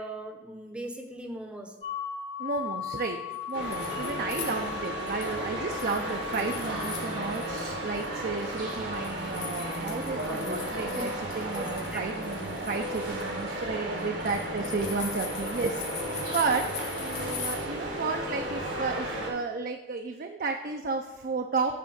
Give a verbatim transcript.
Uh, basically momos. Momos, right? Momos. Even I loved it. I, I just loved it. Fried momos and all. Like uh, seriously, my uh, mouth is almost like accepting uh, fried fried chicken momos fried with that uh, Szechuan chutney. Yes, but uh, you know what? Like if uh, if uh, like uh, even that is of uh, top